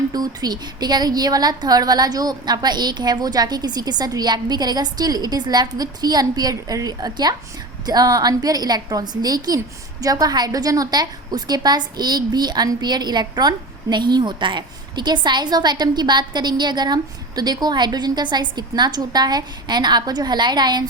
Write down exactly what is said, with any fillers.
To three, ठीक है। अगर ये वाला थर्ड वाला जो आपका एक है वो जाके किसी के साथ रिएक्ट भी करेगा, still it is left with three unpaired क्या अनपेयर इलेक्ट्रॉन्स। लेकिन जो आपका हाइड्रोजन होता है उसके पास एक भी अनपेयर इलेक्ट्रॉन नहीं होता है, ठीक है। साइज ऑफ एटम की बात करेंगे अगर हम, तो देखो हाइड्रोजन का साइज कितना छोटा है, एंड आपका जो हैलाइड आयंस